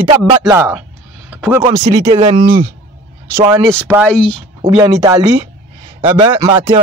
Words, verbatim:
Il t'a battu là. Pour que comme si il était ni soit en Espagne ou bien en Italie, eh ben, matin